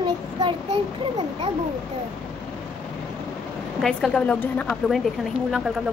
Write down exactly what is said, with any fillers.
Mix करते हैं फिर बनता है भूत। गाइस कल का व्लॉग जो है ना आप लोगों ने देखना नहीं भूलना। कल का व्लॉग